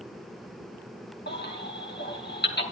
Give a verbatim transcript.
(no speech)